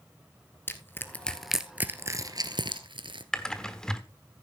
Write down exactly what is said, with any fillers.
(no speech)